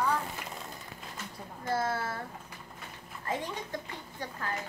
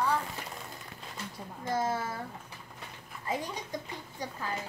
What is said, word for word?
Uh, the, I think it's the Pizza Pirate.